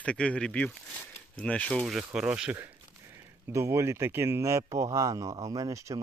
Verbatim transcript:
Таких грибів знайшов вже хороших доволі таки непогано. А в мене ще